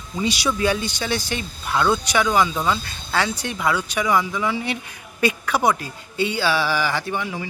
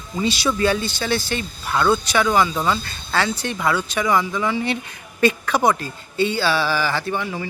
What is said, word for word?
উনিশশো বিয়াল্লিশ সালে সেই ভারত ছাড়ো আন্দোলন অ্যান্ড সেই ভারত ছাড়ো আন্দোলনের প্রেক্ষাপটে এই হাতিবাগান নবীন